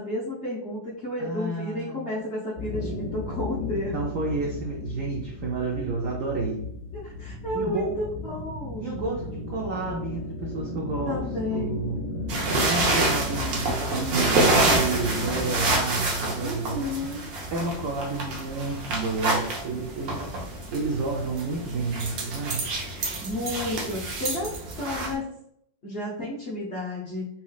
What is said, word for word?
A mesma pergunta que o Edu ah. vira e começa com essa pilha de mitocôndria. Então foi esse, gente, foi maravilhoso, adorei. É e muito bom. E eu gosto de collab entre pessoas que eu gosto. Também. É uma collab muito boa. Eles, eles ornam muito bem isso, né? Muito. Porque já, já tem intimidade.